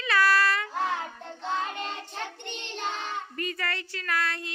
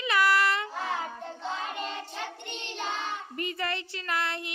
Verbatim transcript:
भिजायची नाही